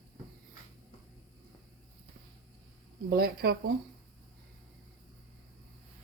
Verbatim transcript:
black pepper,